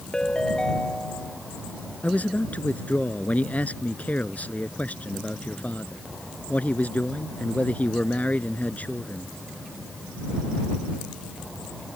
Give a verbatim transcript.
I was about to withdraw when he asked me carelessly a question about your father, what he was doing, and whether he were married and had children.